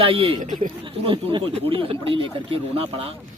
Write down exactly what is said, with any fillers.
ये तुरंत उनको झोड़ी झोपड़ी लेकर के रोना पड़ा।